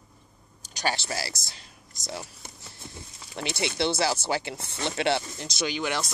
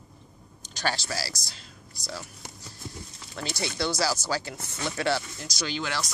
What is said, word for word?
trash bags. So let me take those out so I can flip it up and show you what else